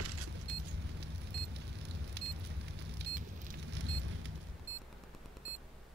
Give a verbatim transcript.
(no speech)